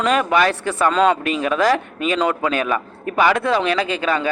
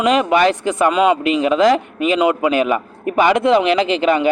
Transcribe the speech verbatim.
பாய்ஸ்க்கு சமம் அப்படிங்கிறத நீங்கள் நோட் பண்ணிடலாம். இப்போ அடுத்தது அவங்க என்ன கேட்குறாங்க,